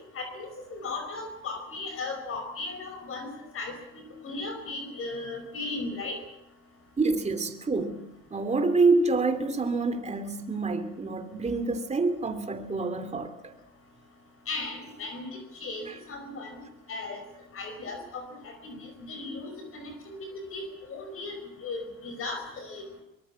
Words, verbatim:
Happiness is not a copy, a copy and a one size fit only a feel, uh, feeling, right? Yes, yes, true. Now, what brings joy to someone else might not bring the same comfort to our heart. And when we chase someone else's ideas of happiness, they lose a connection with their own real uh, disaster.